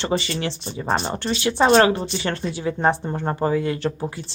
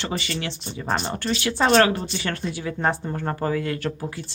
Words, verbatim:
czego się nie spodziewamy. Oczywiście cały rok dwa tysiące dziewiętnasty można powiedzieć, że póki co